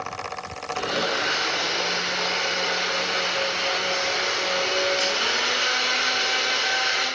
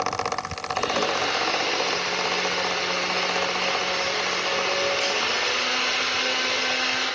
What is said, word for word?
(no speech)